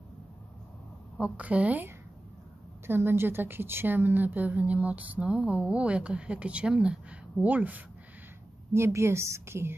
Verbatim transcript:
Ok. Ten będzie taki ciemny pewnie mocno. Uuu, jaka, jakie ciemne. Wolf. Niebieski.